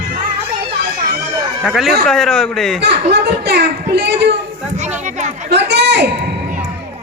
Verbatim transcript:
Nah, kali udah hero gue deh. Oke.